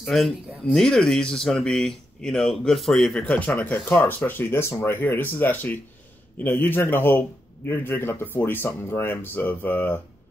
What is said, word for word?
And neither of these is going to be, you know, good for you if you're cut, trying to cut carbs, especially this one right here. This is actually, you know, you're drinking a whole, you're drinking up to forty something grams of uh,